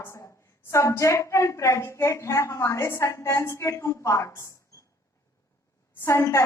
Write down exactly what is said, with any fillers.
Subject and predicate है हमारे sentence के टू पार्ट्स। सेंटेंस